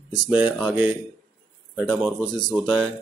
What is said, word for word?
इसमें आगे मेटामॉर्फोसिस होता है।